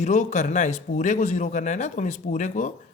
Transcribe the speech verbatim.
zero करना है, इस पूरे को जीरो करना है ना, तो हम इस पूरे को